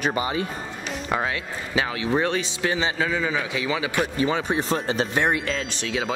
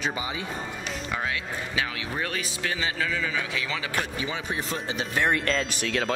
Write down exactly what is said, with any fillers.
your body. All right. Now you really spin that. No, no, no, no. Okay. You want to put you want to put your foot at the very edge so you get a bunch